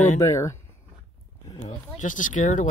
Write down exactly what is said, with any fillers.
Or a bear. You know, just to scare it away.